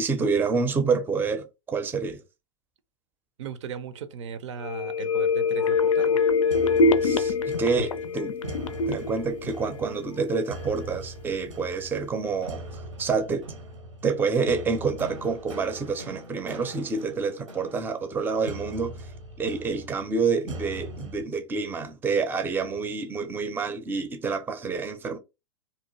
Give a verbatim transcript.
Si tuvieras un superpoder, ¿cuál sería? Me gustaría mucho tener la, el poder de teletransportarme. Es que ten, ten en cuenta que cua- cuando tú te teletransportas, eh, puede ser como, o sea, te, te puedes eh, encontrar con, con varias situaciones. Primero, si, si te teletransportas a otro lado del mundo, el, el cambio de, de- de- de clima te haría muy, muy, muy mal y, y te la pasarías enfermo.